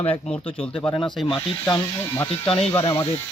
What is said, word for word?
এক মুহূর্ত চলতে পারে না, সেই মাটির টান মাটির টানেই এবারে আমাদের